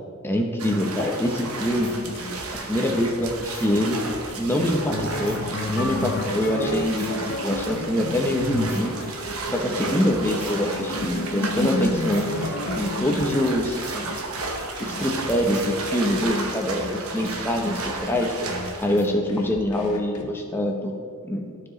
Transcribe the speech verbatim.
É incrível, cara. Esse filme, a primeira vez que eu assisti ele, não me impactou, não me impactou. Eu achei, eu achei um filme até meio ruim. Só que a segunda vez que eu assisti, prestando atenção em todos os, os critérios do filme, sabe, as mensagens por trás, aí eu achei o filme genial e vou estar